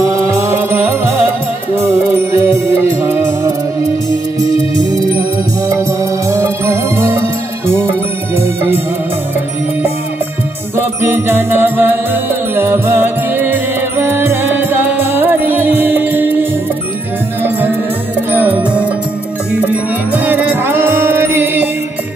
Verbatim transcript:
Kunj Bihari Radha Madhav Kunj Bihari Gopi Jan Vallabh Girivardhari Jan Vallabh Girivardhari